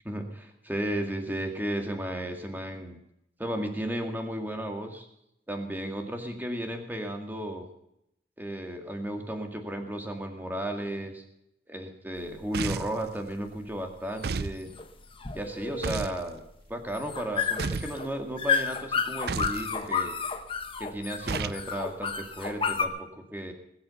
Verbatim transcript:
Sí, sí, sí, es que ese man, ese man, o sea, para mí tiene una muy buena voz. También otro así que viene pegando, eh, a mí me gusta mucho, por ejemplo, Samuel Morales, este, Julio Rojas también lo escucho bastante. Y así, o sea, bacano para, como- es que no, no, es no es vallenato así como el viejito que, que tiene así una letra bastante fuerte, tampoco que,